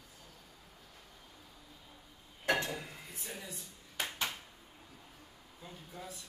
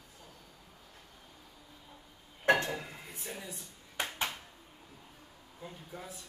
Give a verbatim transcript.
Esse é nesse pão de caça.